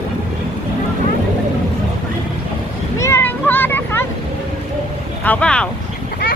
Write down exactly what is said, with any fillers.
มีแมลงทอดด้วยครับเอาเปล่า